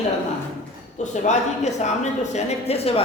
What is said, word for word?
लड़ना है। तो शिवाजी के सामने जो सैनिक थे शिवाजी